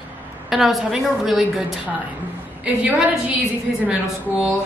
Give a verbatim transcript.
and I was having a really good time. If you had a G-Eazy phase in middle school,